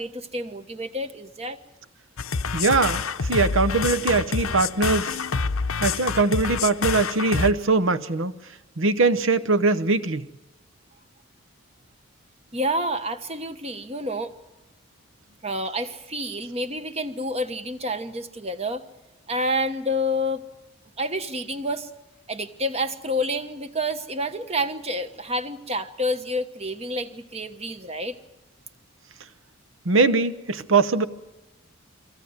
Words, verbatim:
way to stay motivated? Is there? Yeah, see, accountability actually partners, act- accountability partners actually help so much. You know, we can share progress weekly. Yeah, absolutely. You know, uh, I feel maybe we can do a reading challenges together. And uh, I wish reading was addictive as scrolling, because imagine craving ch- having chapters you're craving like we crave reels, right? Maybe it's possible.